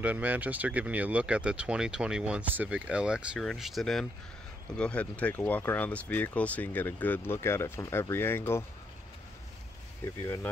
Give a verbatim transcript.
In Manchester, giving you a look at the twenty twenty-one Civic L X you're interested in. We'll go ahead and take a walk around this vehicle so you can get a good look at it from every angle. Give you a nice